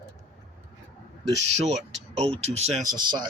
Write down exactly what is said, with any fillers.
the short ode to Sansa Sykes.